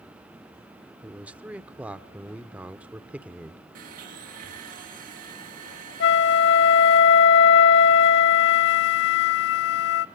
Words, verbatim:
It was three o'clock when we donks were picketed.